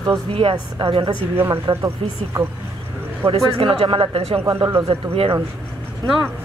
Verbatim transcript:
Dos días habían recibido maltrato físico. Por eso pues es que no. nos llama la atención cuando los detuvieron. No,